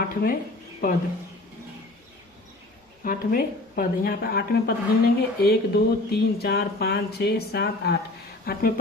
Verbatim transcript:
आठवें पद, आठवें पद यहाँ पे आठवें पद गिन लेंगे, एक दो तीन चार पाँच छः सात आठ। आठवें